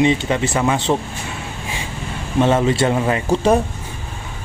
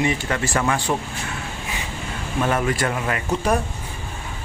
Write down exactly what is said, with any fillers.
Ini kita bisa masuk melalui jalan raya Kuta